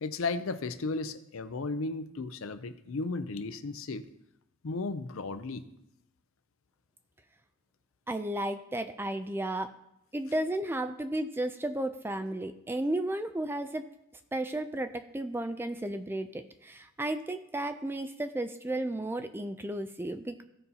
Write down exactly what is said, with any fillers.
It's like the festival is evolving to celebrate human relationship more broadly. I like that idea. It doesn't have to be just about family. Anyone who has a special protective bond can celebrate it. I think that makes the festival more inclusive.